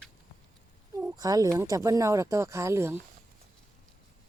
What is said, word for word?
ขาเหลืองจับวันเนาดักตัวขาเหลือง